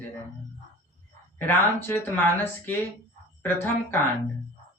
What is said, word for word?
रामचरितमानस के प्रथम कांड